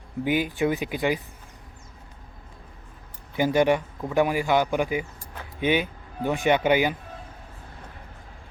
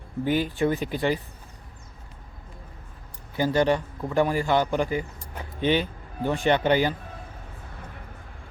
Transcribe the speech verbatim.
बी चोवीस एक्केचाळीस. त्यानंतर कुपटामध्ये हा परत आहे ए दोनशे अकरा एन.